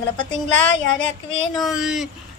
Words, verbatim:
உங்களை பார்த்தீங்களா? யார் யாருக்கு வேணும்?